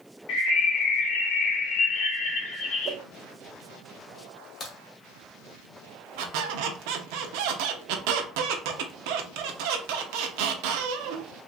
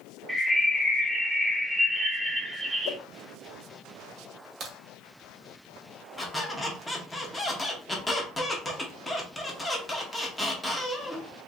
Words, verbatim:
(no speech)